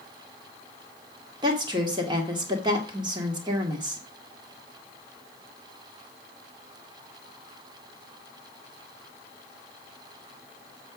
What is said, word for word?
"That's true," said Athos, "but that concerns Aramis."